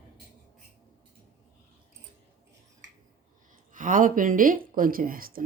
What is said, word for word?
ఆవపిండి కొంచెం వేస్తున్నాను.